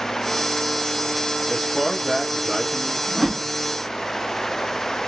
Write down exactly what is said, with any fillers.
As far back as I can recall,